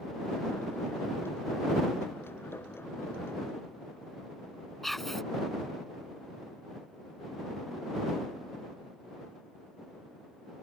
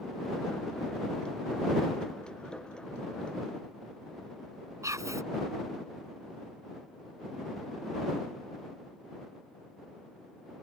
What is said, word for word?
F.